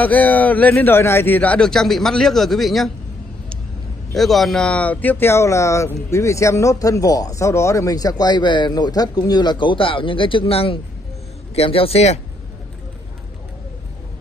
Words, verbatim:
Cái lên đến đời này thì đã được trang bị mắt liếc rồi quý vị nhé. Thế còn uh, tiếp theo là quý vị xem nốt thân vỏ. Sau đó thì mình sẽ quay về nội thất cũng như là cấu tạo những cái chức năng kèm theo xe.